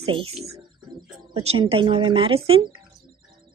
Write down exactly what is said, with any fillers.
seis, ochenta y nueve Madison,